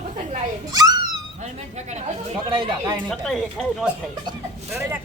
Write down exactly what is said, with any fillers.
પતંગ લાવે પકડાઈ જા કાઈ નહીં ખાઈ નો થાય